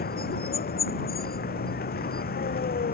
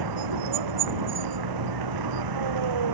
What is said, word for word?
(no speech)